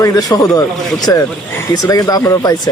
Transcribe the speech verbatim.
সহোদর বুঝছেন, কিছুটা কিন্তু আপনারা পাইছেন।